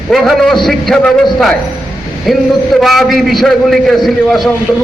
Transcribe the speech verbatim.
ওখানেও শিক্ষা ব্যবস্থায় হিন্দুত্ববাদী বিষয়গুলিকে সিলেবাসে অন্তর্ভুক্ত